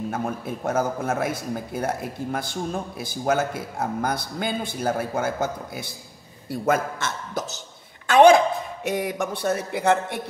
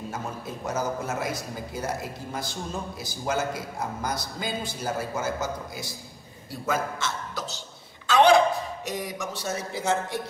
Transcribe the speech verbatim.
el cuadrado con la raíz y me queda x más uno es igual a que a más menos, y la raíz cuadrada de cuatro es igual a dos. Ahora eh, vamos a despejar x.